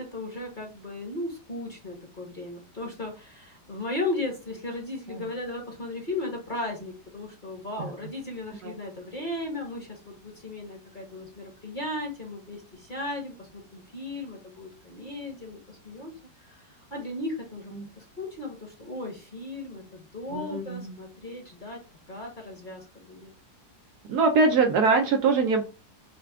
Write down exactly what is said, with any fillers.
это уже как бы, ну, скучное такое время. Потому что в моем детстве, если родители говорят, давай посмотрим фильм, это праздник, потому что, вау, родители нашли на это время, мы сейчас вот будет семейное какое-то у нас мероприятие, мы вместе сядем, посмотрим фильм, это будет комедия, мы посмеемся. А для них это уже как-то скучно, потому что, ой, фильм, это долго mm-hmm. смотреть, ждать, пока-то развязка будет. Но опять же, раньше тоже не